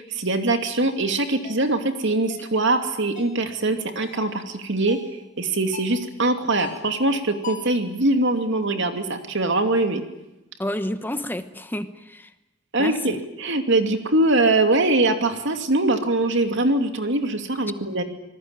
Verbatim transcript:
s'il y a de l'action. Et chaque épisode, en fait, c'est une histoire, c'est une personne, c'est un cas en particulier. Et c'est, c'est juste incroyable. Franchement, je te conseille vivement, vivement de regarder ça. Tu vas vraiment aimer. Oh, j'y penserai. Ok. Merci. Bah, du coup, euh, ouais, et à part ça, sinon, bah, quand j'ai vraiment du temps libre, je sors avec mes amis.